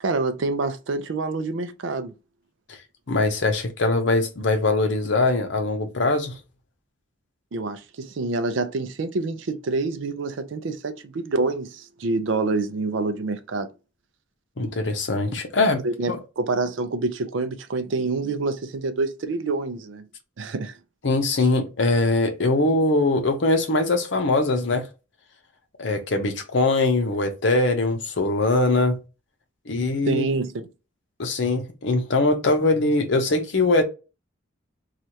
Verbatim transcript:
Cara, ela tem bastante valor de mercado. Mas você acha que ela vai, vai valorizar em- a longo prazo? Eu acho que sim. Ela já tem cento e e vinte e três vírgula setenta e sete bilhões de dólares em valor de mercado. Interessante. É, Por exemplo, em comparação com o Bitcoin, o Bitcoin tem um vírgula sessenta e dois trilhões, né? sim, sim. É, eu, eu conheço mais as famosas, né? É, que é Bitcoin, o Ethereum, Solana e Sim, sim. assim. Então eu tava ali. Eu sei que o Ethereum